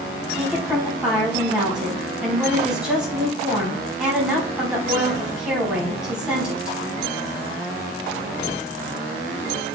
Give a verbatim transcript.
Take it from the fire when melted, and when it is just lukewarm, add enough of the oil of caraway to scent it.